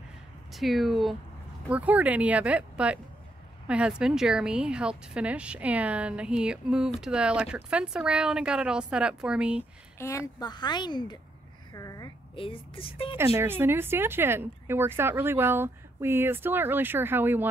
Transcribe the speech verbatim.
to record any of it, but my husband Jeremy helped finish, and he moved the electric fence around and got it all set up for me. And behind her is the stanchion. And there's the new stanchion. It works out really well. We still aren't really sure how we want